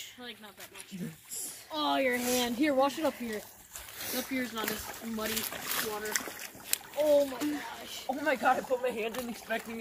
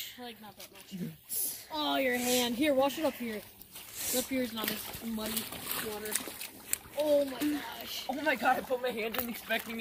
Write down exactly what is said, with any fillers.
Like, not that much. Oh, your hand. Here, wash it up here. Up here is not as muddy water. Oh my gosh. Oh my god, I put my hand in expecting